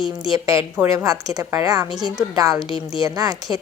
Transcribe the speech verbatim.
ডিম দিয়ে পেট ভরে ভাত খেতে পারে। আমি কিন্তু ডাল ডিম দিয়ে না খেতে